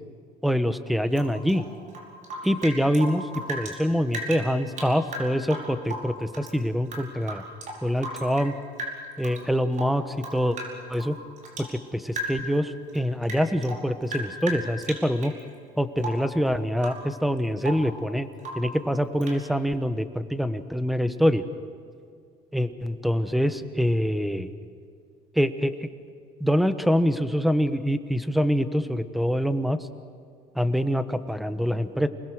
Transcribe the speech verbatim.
o de los que hayan allí. Y pues ya vimos, y por eso el movimiento de Hands Off, todas esas prote- protestas que hicieron contra Donald Trump, eh, Elon Musk y todo eso, porque pues es que ellos eh, allá sí son fuertes en la historia. Sabes que para uno obtener la ciudadanía estadounidense le pone, tiene que pasar por un examen donde prácticamente es mera historia. Eh, entonces, eh, eh, eh, eh, Donald Trump y sus, sus amig- y, y sus amiguitos, sobre todo Elon Musk, han venido acaparando las empresas.